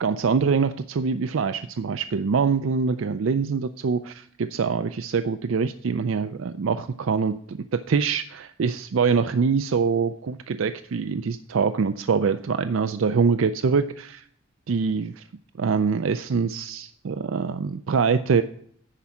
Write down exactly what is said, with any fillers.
ganz andere Dinge noch dazu wie, wie Fleisch, wie zum Beispiel Mandeln, da gehören Linsen dazu. Da gibt es auch wirklich sehr gute Gerichte, die man hier äh, machen kann. Und der Tisch ist, war ja noch nie so gut gedeckt wie in diesen Tagen, und zwar weltweit. Also der Hunger geht zurück, die ähm, Essensbreite